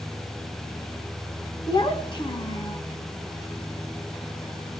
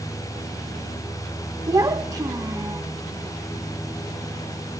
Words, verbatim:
Your turn.